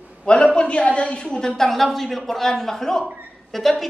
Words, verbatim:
Walaupun dia ada isu tentang lafzi bil Quran makhluk, tetapi